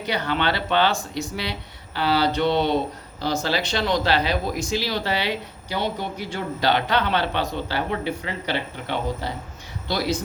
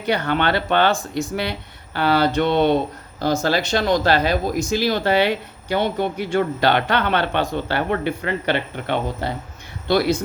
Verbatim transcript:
कि हमारे पास इसमें जो सिलेक्शन होता है वो इसीलिए होता है क्यों क्योंकि जो डाटा हमारे पास होता है वो डिफरेंट कैरेक्टर का होता है। तो इस